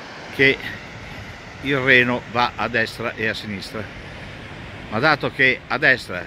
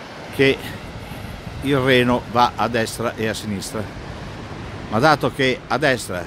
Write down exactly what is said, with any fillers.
che il Reno va a destra e a sinistra, ma dato che a destra